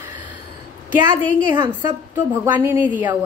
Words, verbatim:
क्या देंगे हम, सब तो भगवान ने नहीं दिया हुआ।